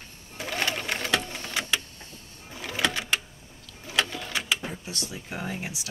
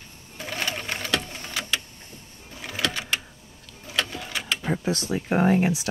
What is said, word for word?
Purposely going and stuff.